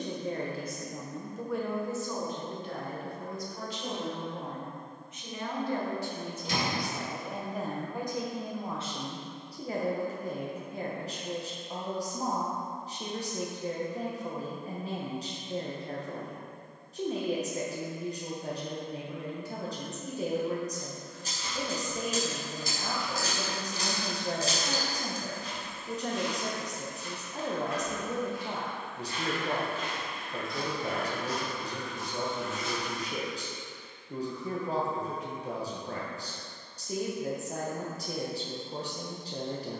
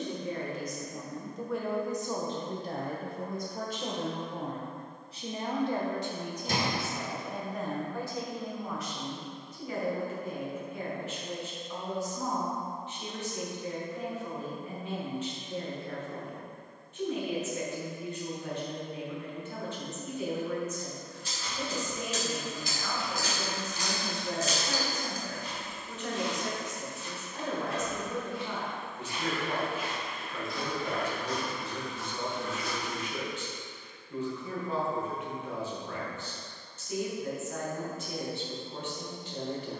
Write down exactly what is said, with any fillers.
here is the woman, the widow of the soldier who died, of whom his four children were born. She now endeavored to maintain herself and them by taking in washing, together with the pay of the parish, which, although small, she received very thankfully and managed very carefully. She may be expecting the usual budget of neighborhood intelligence to be daily reads her. It has saved me from the outburst of Miss Lincoln's rather hard temper, which under the circumstances otherwise would have withered up. It's three o'clock. By quarter past, Mozart presented himself in the church in ships. It was a clear profit of fifteen thousand francs. Steve, but silent tears were coursing gently down